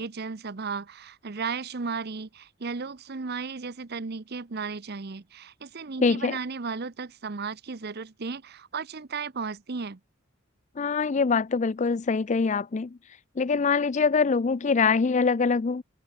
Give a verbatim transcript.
ये जनसभा, रायशुमारी या लोक सुनवाई जैसे तरीके अपनाने चाहिए। इससे नीति ठीक है। बनाने वालों तक समाज की जरूरतें और चिंताएं पहुंचती हैं। हाँ, ये बात तो बिल्कुल सही कही आपने। लेकिन मान लीजिए अगर लोगों की राय ही अलग-अलग हो,